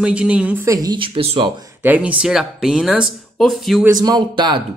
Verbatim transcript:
de nenhum ferrite, pessoal. Devem ser apenas o fio esmaltado.